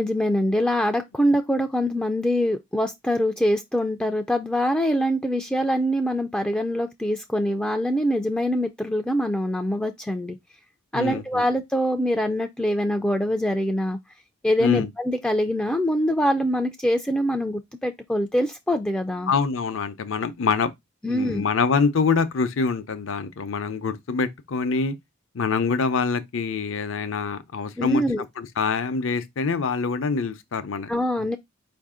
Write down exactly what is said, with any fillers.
నిజమేనండి. ఇలా అడగకుండా కూడా కొంతమంది వస్తారు, చేస్తూ ఉంటారు. తద్వారా ఇలాంటి విషయాలన్నీ మనం పరిగణలోకి తీసుకొని, వాళ్ళని నిజమైన మిత్రులుగా మనం నమ్మవచ్చండి. అలాంటి హ్మ్. వాళ్ళతో మీరన్నట్లు ఏవైనా గొడవ జరిగినా, ఏదైనా హ్మ్. ఇబ్బంది కలిగినా, ముందు వాళ్ళు మనకి చేసినవి మనం గుర్తుపెట్టుకోవాలి. తెలిసిపోద్ది గదా! అవునవును. అంటే మనం మన హ్మ్. హ్మ్. మన వంతు గూడా కృషి ఉంటది దాంట్లో. మనం గుర్తుబెట్టుకొని, మనం గూడా వాళ్ళకి ఏదైనా హ్మ్. అవసరమొచ్చినప్పుడు సహాయం జేస్తేనే వాళ్ళు గూడా నిలుస్తారు ఆ! మనకి. నే